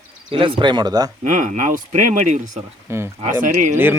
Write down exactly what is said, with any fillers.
ಇಲ್ಲ ಸ್ಪ್ರೇ ಮಾಡೋದಾ? ಹ್ಞೂ ನಾವು ಸ್ಪ್ರೇ ಮಾಡೀವ್ರಿ ಸರ್. ಆ ಸರಿ